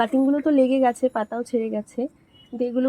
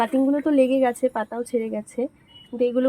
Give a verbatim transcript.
কাটিংগুলো তো লেগে গেছে, পাতাও ছেড়ে গেছে, কিন্তু এগুলো